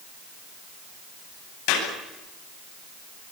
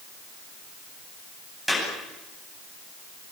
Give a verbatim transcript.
(no speech)